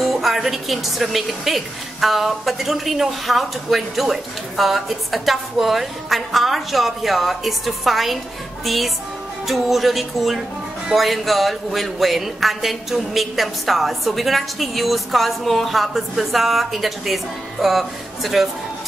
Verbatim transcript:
who are really keen to sort of make it big, uh, but they don't really know how to go and do it. Uh, it's a tough world, and our job here is to find these two really cool boy and girl who will win, and then to make them stars. So we're going to actually use Cosmo, Harper's Bazaar, India Today's uh, sort of